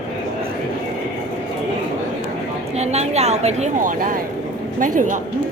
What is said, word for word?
เนี่ยนั่งยาวไปที่หอได้ไม่ถึงอ่ะ